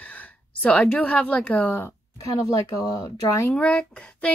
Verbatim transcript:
So I do have like a kind of like a drying rack thing.